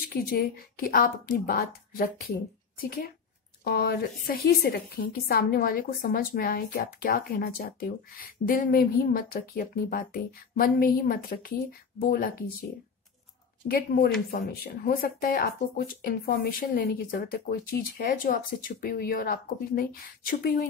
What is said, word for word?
कीजिए कि आप अपनी बात रखें, ठीक है, और सही से रखें कि सामने वाले को समझ में आए कि आप क्या कहना चाहते हो। दिल में भी मत रखिए अपनी बातें, मन में ही मत रखिए, बोला कीजिए। गेट मोर इन्फॉर्मेशन, हो सकता है आपको कुछ इन्फॉर्मेशन लेने की जरूरत है, कोई चीज है जो आपसे छुपी हुई है और आपको भी नहीं छुपी हुई